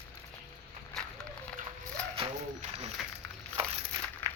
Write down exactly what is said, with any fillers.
Oh.